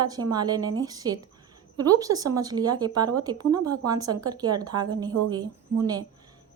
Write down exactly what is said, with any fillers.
राजू माले ने निश्चित रूप से समझ लिया कि पार्वती पुनः भगवान शंकर की अर्धांगिनी होगी। मुने